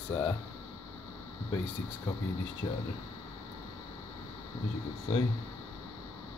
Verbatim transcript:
uh, Basics copy discharger, as you can see.